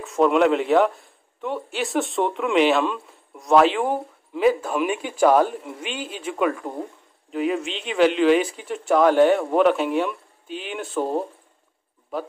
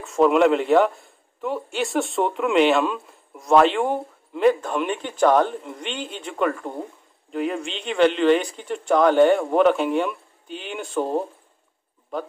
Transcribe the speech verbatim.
Formula मिल गया। तो इस सूत्र में हम वायु में ध्वनि की चाल v इज इक्वल टू, जो ये v की वैल्यू है इसकी जो चाल है वो रखेंगे हम तीन सौ